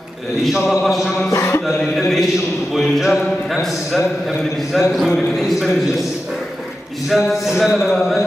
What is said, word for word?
Ee, inşallah başkanımızın önderliğinde beş yıl boyunca hem sizler hem de bizler bu ülkede hizmet edeceğiz. Bizler sizlerle beraber